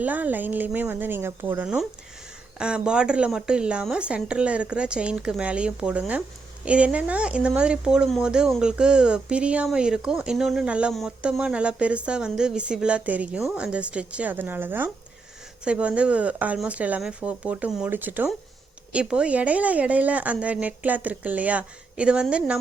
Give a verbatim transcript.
எல்லா லைன்லேயுமே வந்து நீங்கள் போடணும். பார்டரில் மட்டும் இல்லாமல் சென்டரில் இருக்கிற செயினுக்கு மேலேயும் போடுங்க. இது என்னென்னா இந்த மாதிரி போடும்போது உங்களுக்கு பிரியாமல் இருக்கும். இன்னொன்று நல்லா மொத்தமாக நல்லா பெருசாக வந்து விசிபிளாக தெரியும் அந்த ஸ்டிச்சு, அதனால தான். ஸோ இப்போ வந்து ஆல்மோஸ்ட் எல்லாமே ஃபோ போட்டு முடிச்சிட்டோம். இப்போது இடையில இடையில அந்த நெட் கிளாத் இருக்கு இல்லையா, இது வந்து நம்ம